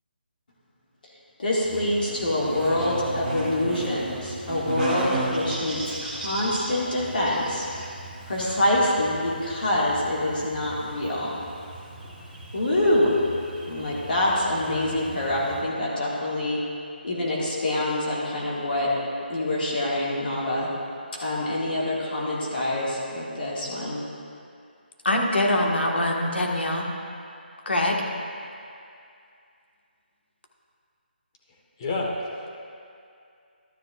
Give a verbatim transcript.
This leads to a world of illusions, a world which needs constant defense, precisely because it is not real. Woo! I'm like, that's an amazing paragraph. I think that definitely even expands on kind of what you were sharing, Nava. Um, any other comments, guys, with this one? I'm good on that one, Danielle. Greg? Yeah.